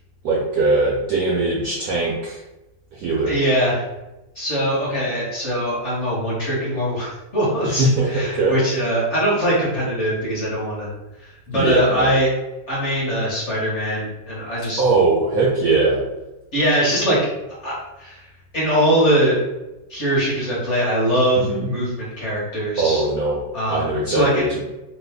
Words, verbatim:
Like uh, damage, tank, healer. Yeah. So okay, so I'm a one trick in Marvel Rivals, Okay. which uh, I don't play competitive because I don't want to. But Yeah, uh, no. I I main uh, Spider-Man, and I just Oh, heck yeah. yeah, it's just like uh, in all the hero shooters I play, I love hmm movement characters. Oh no, I know Um, so exactly like what in you